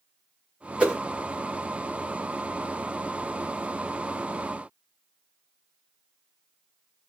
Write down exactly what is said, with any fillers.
(no speech)